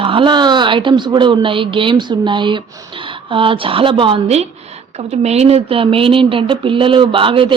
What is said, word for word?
చాలా ఐటమ్స్ కూడా ఉన్నాయి, గేమ్స్ ఉన్నాయి, చాలా బాగుంది. కాకపోతే మెయిన్ మెయిన్ ఏంటంటే పిల్లలు బాగా అయితే